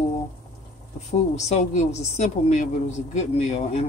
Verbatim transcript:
The food was so good. It was a simple meal, but it was a good meal. And